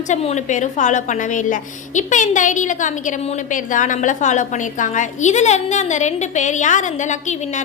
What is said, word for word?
மூணு பேரும் ஃபாலோ பண்ணவே இல்லை. இப்போ இந்த ஐடியில் காமிக்கிற மூணு பேர் தான் நம்மளை ஃபாலோ பண்ணியிருக்காங்க. இதிலேருந்து அந்த ரெண்டு பேர் யார் அந்த லக்கி வின்னர்